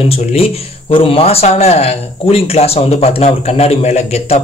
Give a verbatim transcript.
சொல்லி ஒரு மாசான கூலிங் கிளாஸை வந்து பார்த்தீங்கன்னா ஒரு கண்ணாடி மேலே கெத்தா